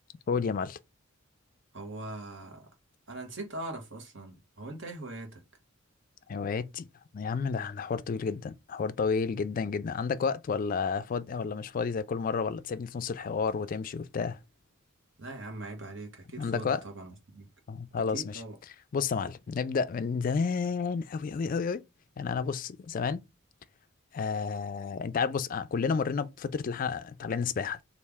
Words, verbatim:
قول يا معلم. هو انا نسيت اعرف اصلا، هو انت ايه هواياتك؟ هواياتي يا عم، ده ده حوار طويل جدا، حوار طويل جدا جدا. عندك وقت ولا فاضي ولا مش فاضي زي كل مرة، ولا تسيبني في نص الحوار وتمشي وبتاع؟ لا يا عم، عيب عليك، اكيد عندك فاضي وقت؟ طبعا مستنيك. آه، خلاص اكيد ماشي. طبعا. بص يا معلم، نبدأ من زمان أوي أوي أوي أوي. يعني أنا بص زمان. آه، أنت عارف، بص آه كلنا مرينا بفترة الحق اتعلمنا سباحة.